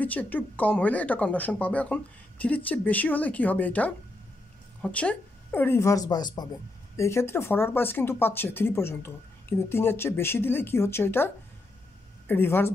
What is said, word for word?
থ্রির চেয়ে একটু কম হলে এটা কন্ডাকশন পাবে। এখন থ্রির চেয়ে বেশি হলে কি হবে, এটা হচ্ছে রিভার্স বায়াস পাবে। এই ক্ষেত্রে ফরওয়ার্ড বায়াস কিন্তু পাচ্ছে থ্রি পর্যন্ত, কিন্তু তিনের চেয়ে বেশি দিলে কি হচ্ছে, এটা রিভার্স